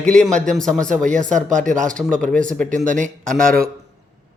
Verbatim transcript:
నకిలీ మద్యం సమస్య వైఎస్ఆర్ పార్టీ రాష్ట్రంలో ప్రవేశపెట్టిందని అన్నారు.